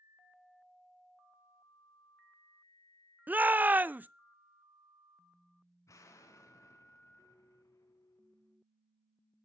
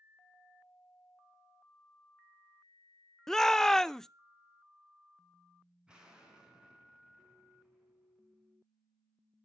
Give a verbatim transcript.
Loose!